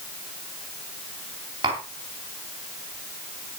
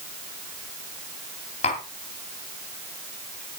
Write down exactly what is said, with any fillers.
(no speech)